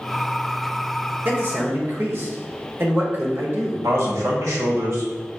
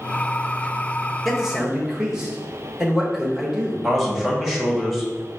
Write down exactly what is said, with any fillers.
Then the sound increased. And what could I do? Awesome. Shrug the shoulders.